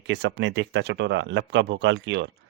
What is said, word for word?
के सपने देखता चटोरा लपका भोकाल की ओर।